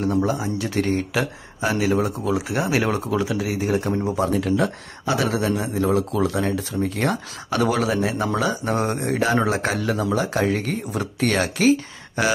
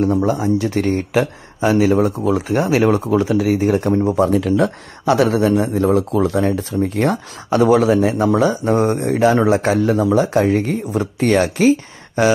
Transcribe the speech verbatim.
നമ്മൾ അഞ്ച് തിരിയിട്ട് നിലവിളക്ക് കൊളുത്തുക. നിലവിളക്ക് കൊളുത്തേണ്ട രീതികളൊക്കെ മുൻപ് പറഞ്ഞിട്ടുണ്ട്. അത്തരത്തിൽ തന്നെ നിലവിളക്ക് കൊളുത്താനായിട്ട് ശ്രമിക്കുക. അതുപോലെ തന്നെ നമ്മൾ ഇടാനുള്ള കല്ല് നമ്മൾ കഴുകി വൃത്തിയാക്കി